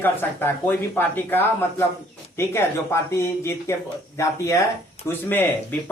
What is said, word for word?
कर सकता है कोई भी पार्टी का, मतलब ठीक है, जो पार्टी जीत के जाती है उसमें